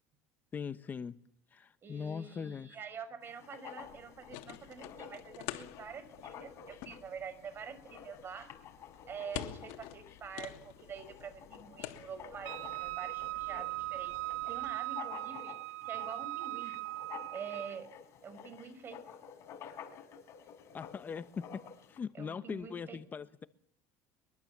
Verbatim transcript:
Sim, sim. Nossa, E gente. aí eu acabei não fazendo, eu não fazia, não fazendo isso, mas eu já fiz várias trilhas. Eu fiz, na verdade, né, várias trilhas lá. É, a gente fez passeio de barco, que daí deu pra ver pinguim, lobo marinho, vários tipos de aves diferentes. Tem uma ave, inclusive, que é igual a um pinguim. É, é um pinguim feito. Ah, é. É um Não pinguim pinguim assim que feito. parece que tem.